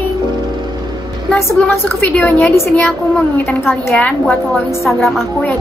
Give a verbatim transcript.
Nah, sebelum masuk ke videonya, di sini aku mau ngingetin kalian buat follow Instagram aku ya.